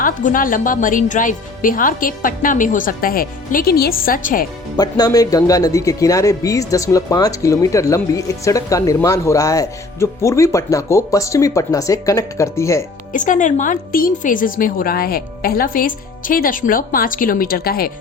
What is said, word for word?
सात गुना लंबा marine drive Bihar के पटना में हो सकता है, लेकिन ये सच है। पटना में गंगा नदी के किनारे बीस दशमलव पाँच किलोमीटर लंबी एक सड़क का निर्माण हो रहा है, जो पूर्वी पटना को पश्चिमी पटना से कनेक्ट करती है। इसका निर्माण तीन फेजेज में हो रहा है। पहला फेज छह दशमलव पाँच किलोमीटर का है,